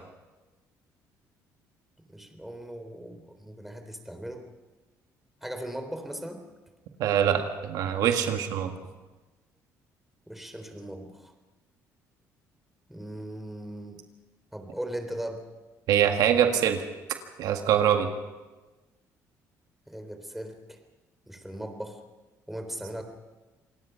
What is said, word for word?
مش الأم وممكن أي حد يستعمله. حاجة في المطبخ مثلا. آه لا، آه وش مش في المطبخ. وش مش في المطبخ. مم. طب قول لي أنت طب. هي حاجة بسلك، جهاز كهربي. حاجة بسلك مش في المطبخ وما بتستعملها